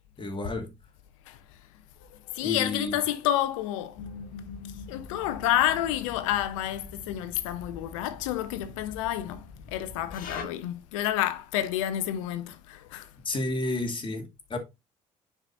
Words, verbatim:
Igual. Sí, y... él grita así todo como... todo raro y yo, ah, ma, este señor está muy borracho, lo que yo pensaba, y no, él estaba cantando bien. Yo era la perdida en ese momento. Sí, sí.